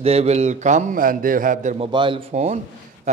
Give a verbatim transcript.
They will come and they have their mobile phone